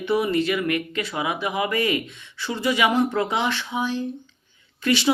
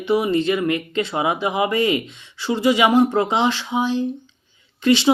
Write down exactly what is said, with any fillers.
তো নিজের মেঘকে সরাতে হবে। সূর্য যেমন প্রকাশ হয়, কৃষ্ণ